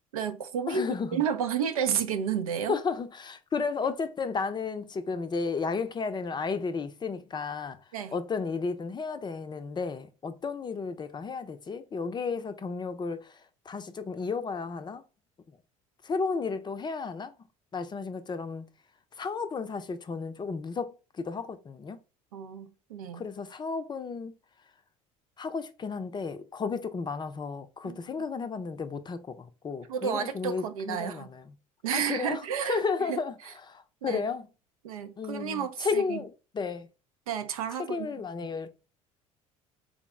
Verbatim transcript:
네, 고민 정말 많이 되시겠는데요? 그래서 어쨌든 나는 지금 이제 양육해야 되는 아이들이 있으니까 네. 어떤 일이든 해야 되는데 어떤 일을 내가 해야 되지? 여기에서 경력을 다시 조금 이어가야 하나? 뭐, 새로운 일을 또 해야 하나? 말씀하신 것처럼 사업은 사실 저는 조금 무섭기도 하거든요. 어, 네. 그래서 사업은 하고 싶긴 한데 겁이 조금 많아서 그것도 생각은 해봤는데 못할 것 같고 저도 이런 아직도 겁이 나요. 고민이 많아요. 아, 그래요? 네. 그래요? 네. 음, 끊임없이 책임, 네. 네, 잘하고 책임을 있는. 많이, 열-